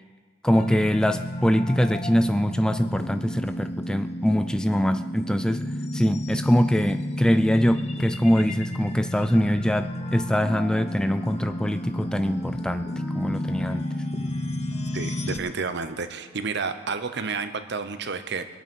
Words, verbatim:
como que las políticas de China son mucho más importantes y repercuten muchísimo más. Entonces, sí, es como que creería yo que es como dices, como que Estados Unidos ya está dejando de tener un control político tan importante como lo tenía antes. Sí, definitivamente. Y mira, algo que me ha impactado mucho es que